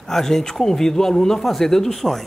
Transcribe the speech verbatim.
a gente convida o aluno a fazer deduções.